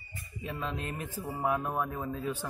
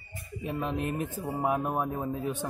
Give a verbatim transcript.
यांना नेहमीच मानव आणि वन्यजीव